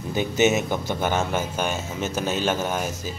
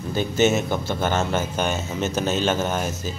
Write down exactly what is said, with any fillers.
देखते हैं कब तक आराम रहता है, हमें तो नहीं लग रहा है ऐसे।